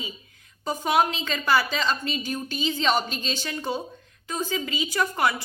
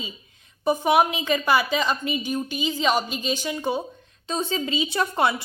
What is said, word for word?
perform नहीं कर पाता है अपनी ड्यूटीज़ या ऑब्लिगेशन को, तो उसे ब्रीच ऑफ कॉन्ट्रैक्ट